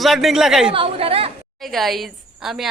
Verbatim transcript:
लागाई guys आम्ही